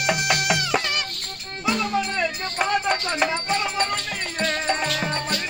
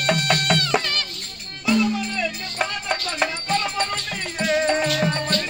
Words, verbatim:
பரமனுக்கு பாத சொன்ன பரமருணியே